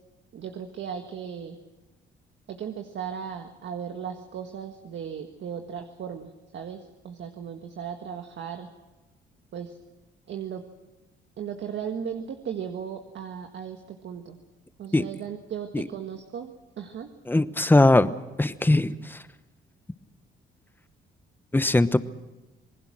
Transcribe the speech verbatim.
yo creo que hay que, hay que empezar a, a ver las cosas de, de otra forma, ¿sabes? O sea, como empezar a trabajar pues en lo, en lo que realmente te llevó a, a este punto. O sea, Y, Dan, yo te y, conozco, ajá, o sea, es que me siento